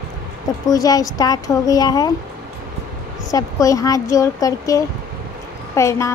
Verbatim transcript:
तो पूजा स्टार्ट हो गया है। सबको हाथ जोड़ करके प्रणाम।